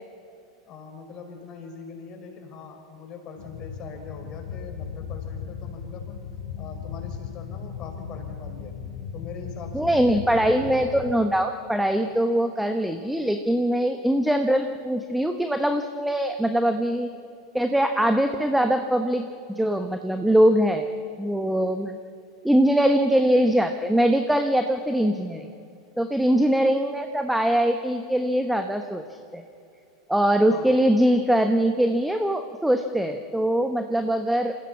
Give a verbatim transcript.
आ, मतलब इतना इजी भी नहीं है, लेकिन हाँ मुझे परसेंटेज से आइडिया हो गया कि नब्बे परसेंट पे तो मतलब आ, तुम्हारी सिस्टर ना वो काफ़ी पढ़ने वाली है, तो मेरे हिसाब से नहीं नहीं, पढ़ाई में तो नो डाउट पढ़ाई तो वो कर लेगी, लेकिन मैं इन जनरल पूछ रही हूँ कि मतलब उसमें मतलब अभी कैसे आधे से ज्यादा पब्लिक जो मतलब लोग हैं वो इंजीनियरिंग के लिए ही जाते हैं, मेडिकल या तो फिर इंजीनियरिंग। तो फिर इंजीनियरिंग में सब आई आई टी के लिए ज्यादा सोचते हैं और उसके हाँ लिए जी करने के लिए वो सोचते हैं। तो मतलब अगर